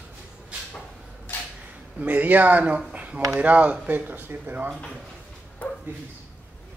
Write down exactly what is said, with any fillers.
mediano, moderado espectro, sí, pero amplio, difícil.